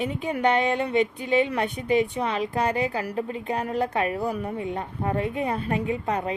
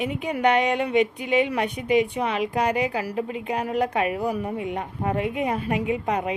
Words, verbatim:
എനിക്കെന്തായാലും വെറ്റിലയിൽ മഷി തേച്ചു ആൾക്കാരെ കണ്ടുപിടിക്കാനുള്ള കഴിവൊന്നുമില്ല. പറയുകയാണെങ്കിൽ പറയും.